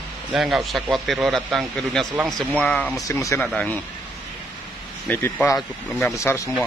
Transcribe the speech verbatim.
Ya nggak usah khawatir lo datang ke dunia selang, semua mesin-mesin ada. Ini pipa cukup lumayan besar semua.